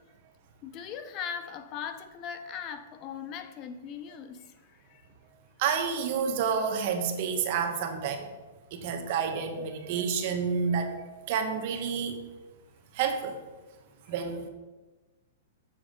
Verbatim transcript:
Do you have a particular app or method you use? I use the Headspace app sometime. It has guided meditation that can really helpful when